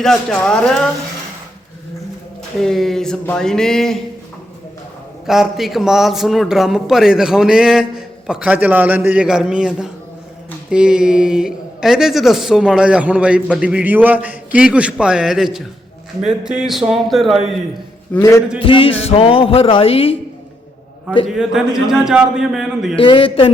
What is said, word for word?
ਦਾ ਚਾਰ ਤੇ ਇਸ ਬਾਈ ਨੇ ਕਰਤੀ ਕਮਾਲ। ਤੁਹਾਨੂੰ ਡਰਮ ਭਰੇ ਦਿਖਾਉਨੇ ਆ, ਪੱਖਾ ਚਲਾ ਲੈਂਦੇ ਜੇ ਗਰਮੀ ਆ ਤਾਂ। ਤੇ ਇਹਦੇ ਚ ਦੱਸੋ ਮਾੜਾ ਜਿਹਾ, ਹੁਣ ਬਾਈ ਵੱਡੀ ਵੀਡੀਓ ਆ, ਕੀ ਕੁਛ ਪਾਇਆ ਇਹਦੇ ਚ? ਮੇਥੀ, ਸੌਂਫ ਤੇ ਰਾਈ ਜੀ। ਮੇਥੀ, ਸੌਂਫ, ਰਾਈ, ਹਾਂਜੀ, ਇਹ ਤਿੰਨ ਚੀਜ਼ਾਂ ਚਾਰ ਦੀਆਂ ਮੇਨ ਹੁੰਦੀਆਂ। ਇਹ ਤਿੰਨ